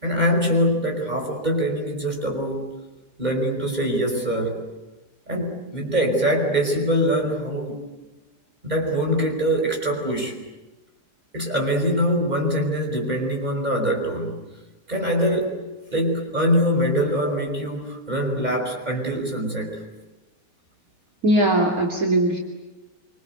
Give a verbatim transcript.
And I am sure that half of the training is just about learning to say yes, sir. And with the exact decibel, learn how that won't get a extra push. It's amazing how one sentence, depending on the other tone, can either like earn you a medal or make you run laps until sunset. Yeah, absolutely.